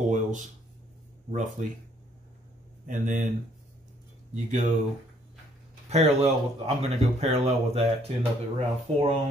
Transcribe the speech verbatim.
coils roughly, and then you go parallel with, I'm going to go parallel with that to end up at around four ohms.